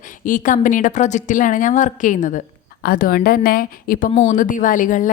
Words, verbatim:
ഈ കമ്പനിയുടെ പ്രൊജക്റ്റിലാണ് ഞാൻ വർക്ക് ചെയ്യുന്നത്. അതുകൊണ്ട് തന്നെ ഇപ്പം മൂന്ന് ദിവാലികളിൽ